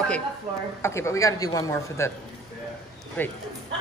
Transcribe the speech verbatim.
Okay. On the floor. Okay, but we got to do one more for the. Wait.